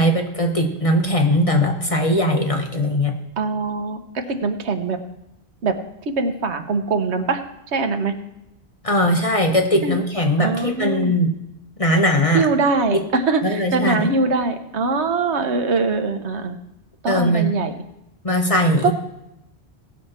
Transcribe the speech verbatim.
เป็นกระติกน้ำแข็งแต่แบบไซส์ใหญ่หน่อยอะไรเงี้ยอ๋อกระติกน้ำแข็งแบบแบบที่เป็นฝากลมๆนั้นปะใช่อันนั้นไหมเออใช่กระติกน้ำแข็งแบอ๋บที่มันอหนาหนาหิ้วได้ เออ หใช่นาๆหิ้วได้อ๋อเออเออเออเอออ่าต้เออองเอาที่มันมันใหญ่ๆมาใส่ก็